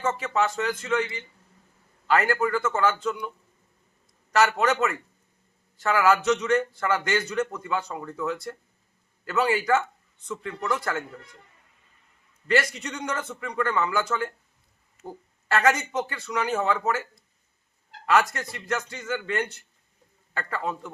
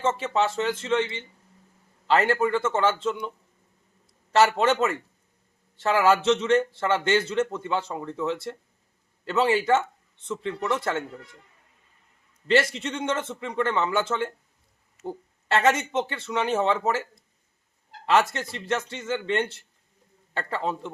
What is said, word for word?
কক্ষে পাশ হয়েছিল এই বিল আইনে পরিণত করার জন্য। তারপরে পরেই সারা রাজ্য জুড়ে সারা দেশ জুড়ে প্রতিবাদ সংঘটিত হয়েছে এবং এইটা সুপ্রিম কোর্টেও চ্যালেঞ্জ করেছে। বেশ কিছুদিন ধরে সুপ্রিম কোর্টে মামলা চলে, একাধিক পক্ষের শুনানি হওয়ার পরে আজকে চিফ জাস্টিসের বেঞ্চ একটা অন্তর্বর্তী